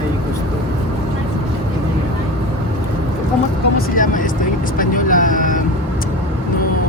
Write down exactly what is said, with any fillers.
Gusto. ¿Cómo, cómo se llama esto en español? Uh, no.